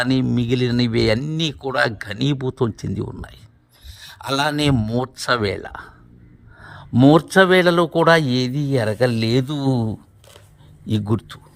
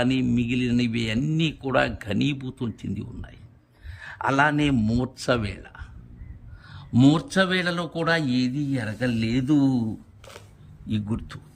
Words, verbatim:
అని మిగిలినవి అన్నీ కూడా ఘనీభూతం చెంది ఉన్నాయి. అలానే మూర్ఛవేళ మూర్ఛవేళలో కూడా ఏది ఎరగలేదు ఈ గుర్తు.